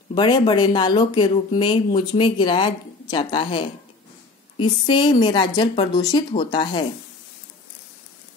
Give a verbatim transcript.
बड़े बड़े नालों के रूप में मुझ में गिराया जाता है। इससे मेरा जल प्रदूषित होता है।